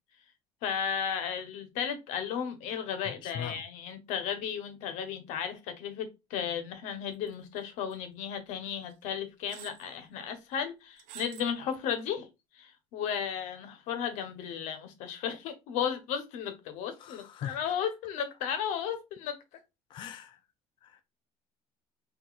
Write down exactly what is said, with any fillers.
فالتالت قال لهم ايه الغباء ده؟ اشمعنى؟ يعني انت غبي وانت غبي، انت عارف تكلفة آه، ان احنا نهد المستشفى ونبنيها تاني هتكلف كام؟ لا، احنا اسهل ندم الحفرة دي ونحفرها جنب المستشفى. بوظت بوظت النكتة، بوظت النكتة، انا بوظت النكتة، انا بوظت النكتة.